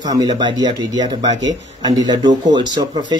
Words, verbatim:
family by diato diata bake and the doko it's so professional